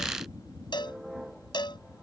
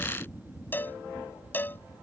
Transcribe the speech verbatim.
(no speech)